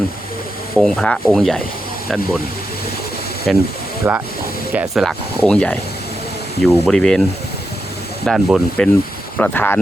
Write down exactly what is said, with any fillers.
องค์พระองค์ใหญ่ด้านบนเป็นพระแกะสลักองค์ใหญ่อยู่บริเวณด้านบนเป็นประธาน